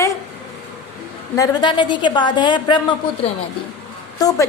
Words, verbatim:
नर्मदा नदी के बाद है ब्रह्मपुत्र नदी। तो